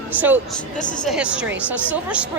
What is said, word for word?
So this is a history. So Silver Spring